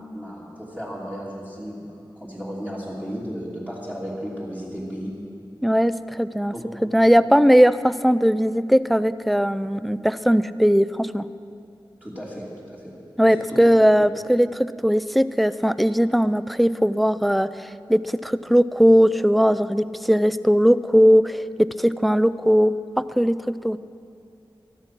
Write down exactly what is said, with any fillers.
pour faire un voyage aussi, quand il va revenir à son pays, de, de partir avec lui pour visiter le pays. Ouais, c'est très bien, c'est très bien. Il n'y a pas meilleure façon de visiter qu'avec euh, une personne du pays, franchement. Tout à fait, tout à fait. Ouais, parce que, euh, parce que les trucs touristiques euh, sont évidents. Mais après, il faut voir euh, les petits trucs locaux, tu vois, genre les petits restos locaux, les petits coins locaux, pas que les trucs touristiques.